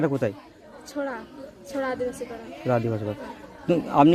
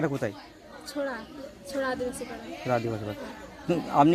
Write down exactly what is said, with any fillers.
এটা কোথায়? ছড়া ছড়া আদিবাসী পাড়া। আদিবাসী পাড়া। আপনি